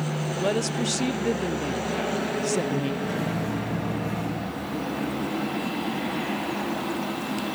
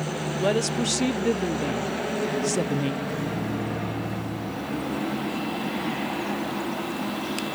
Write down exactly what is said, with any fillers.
"Let us proceed thither, then," said the mate.